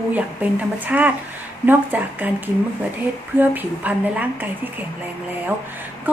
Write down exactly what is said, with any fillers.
อย่างเป็นธรรมชาตินอกจากการกินมะเขือเทศเพื่อผิวพรรณและร่างกายที่แข็งแรงแล้วก็